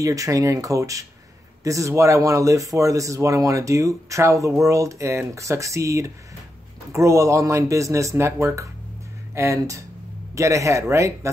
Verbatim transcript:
your trainer and coach. This is what I want to live for. This is what I want to do. Travel the world and succeed, grow an online business, network, and get ahead, right? That's